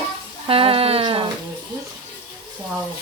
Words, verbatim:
Ha. Sağ olsun.